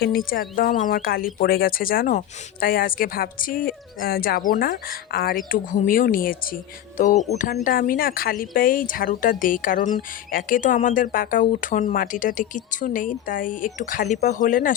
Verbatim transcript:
নাকের নিচে একদম আমার কালি পড়ে গেছে জানো, তাই আজকে ভাবছি যাব না আর একটু ঘুমিয়েও নিয়েছি। তো উঠানটা আমি না খালি পায়েই ঝাড়ুটা দেই, কারণ একে তো আমাদের পাকা উঠোন, মাটি টাটি কিচ্ছু নেই, তাই একটু খালি পা হলে না